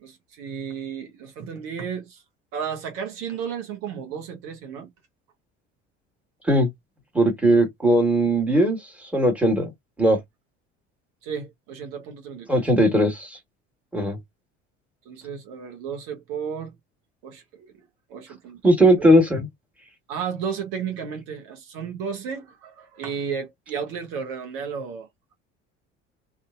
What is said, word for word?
Nos, si nos faltan diez. Para sacar cien dólares son como doce, trece, ¿no? Sí, porque con diez son ochenta. No. Sí, ochenta punto treinta y tres. ochenta y tres. Ajá. Entonces, a ver, doce por ocho. ocho. Justamente doce. Ah, doce técnicamente. Son doce y, y Outlier te lo redondea lo...